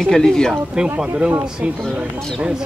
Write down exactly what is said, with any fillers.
Aquele dia. Tem um padrão assim para referência?